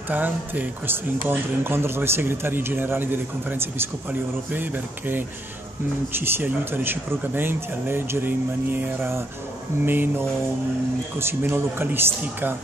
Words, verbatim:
Importante questo incontro, incontro tra i segretari generali delle conferenze episcopali europee, perché mh, ci si aiuta reciprocamente a leggere in maniera meno, mh, così, meno localistica